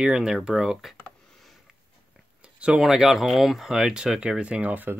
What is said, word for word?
here and they're broke. So when I got home, I took everything off of